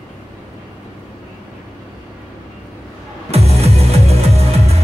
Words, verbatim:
(no speech)